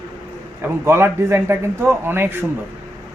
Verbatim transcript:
এবং গলার ডিজাইনটা কিন্তু অনেক সুন্দর।